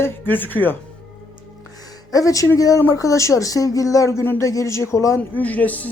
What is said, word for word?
gözüküyor. Evet, şimdi gelelim arkadaşlar sevgililer gününde gelecek olan ücretsiz